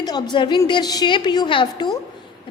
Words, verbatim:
Observing their shape, you have to